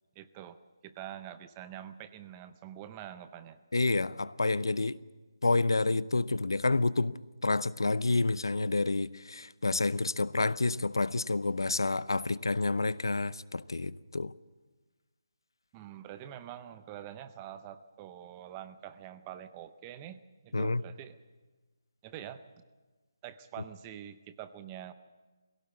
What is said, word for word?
Itu, kita nggak bisa nyampein dengan sempurna anggapannya. Iya, apa yang jadi poin dari itu cuma dia kan butuh translate lagi misalnya dari bahasa Inggris ke Prancis, ke Prancis ke, ke bahasa Afrikanya mereka seperti itu. Hmm, berarti memang kelihatannya salah satu langkah yang paling oke nih itu hmm. berarti itu ya ekspansi kita punya